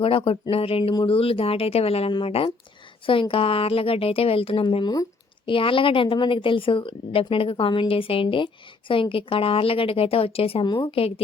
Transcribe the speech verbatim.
కూడా ఒక రెండు మూడు ఊళ్ళు దాటి అయితే వెళ్ళాలన్నమాట. సో ఇంకా యార్లగడ్డ అయితే వెళ్తున్నాం మేము. ఈ యార్లగడ్డ ఎంతమందికి తెలుసు డెఫినెట్గా కామెంట్ చేసేయండి. సో ఇంక ఇక్కడ యార్లగడ్డకి అయితే వచ్చేసాము కేక్